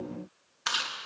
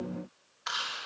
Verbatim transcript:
(no speech)